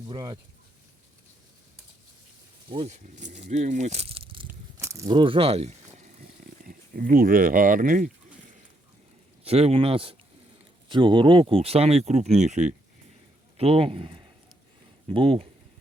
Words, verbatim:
брати. Ось дивимось. Врожай дуже гарний. Це у нас цього року найкрупніший. То був